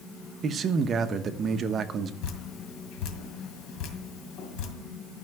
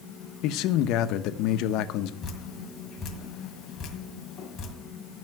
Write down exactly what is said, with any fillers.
He soon gathered that Major Lackland's